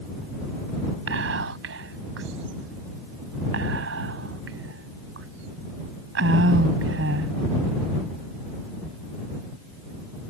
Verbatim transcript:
Algax, Algax, Algax,